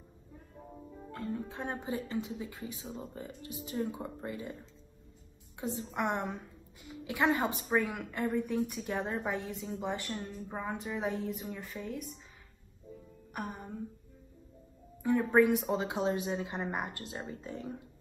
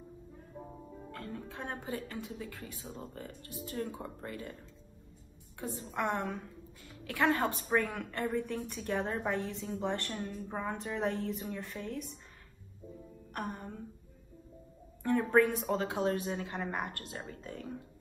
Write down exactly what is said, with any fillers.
and kind of put it into the crease a little bit just to incorporate it, because um, it kind of helps bring everything together by using blush and bronzer that you use on your face. Um, and it brings all the colors in and kind of matches everything.